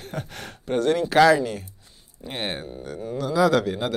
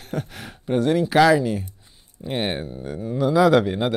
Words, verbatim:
Prazer em carne. É, nada a ver, nada